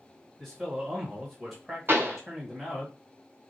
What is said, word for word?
This fellow Umholtz was practically turning them out